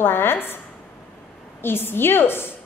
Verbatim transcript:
plants is used